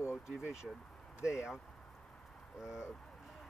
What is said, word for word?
division there. Uh,